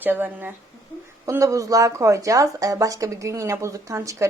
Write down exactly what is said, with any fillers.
Anne. Bunu da buzluğa koyacağız. Başka bir gün yine buzluktan çıkaracağız.